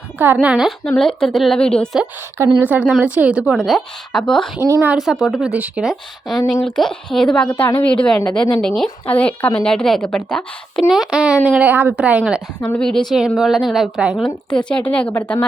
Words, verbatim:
കാരണമാണ് നമ്മൾ ഇത്തരത്തിലുള്ള വീഡിയോസ് കണ്ടിന്യൂസ് ആയിട്ട് നമ്മൾ ചെയ്തു പോണത്. അപ്പോൾ ഇനിയും ആ ഒരു സപ്പോർട്ട് പ്രതീക്ഷിക്കണം. നിങ്ങൾക്ക് ഏത് ഭാഗത്താണ് വീട് വേണ്ടത് എന്നുണ്ടെങ്കിൽ അത് കമൻറ്റായിട്ട് രേഖപ്പെടുത്തുക. പിന്നെ നിങ്ങളുടെ അഭിപ്രായങ്ങൾ, നമ്മൾ വീഡിയോ ചെയ്യുമ്പോഴുള്ള നിങ്ങളുടെ അഭിപ്രായങ്ങളും തീർച്ചയായിട്ടും രേഖപ്പെടുത്താൻ